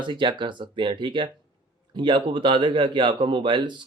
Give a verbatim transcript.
से चेक कर सकते हैं, ठीक है। ये आपको बता देगा कि आपका मोबाइल